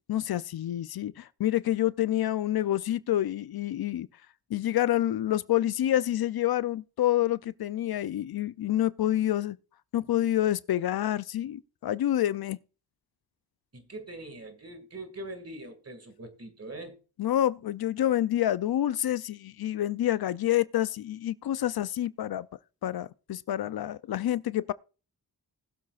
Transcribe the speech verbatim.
No sea así, sí. Mire que yo tenía un negocito y, y, y- y llegaron los policías y se llevaron todo lo que tenía y, y- y no he podido, hacer- no he podido despegar, sí. Ayúdeme. ¿Y qué tenía? ¿Qué, qué, qué vendía usted en su puestito, eh? No, pues yo, yo vendía dulces y, y vendía galletas y, y cosas así para, pa- para, pues para la, la gente que... pa-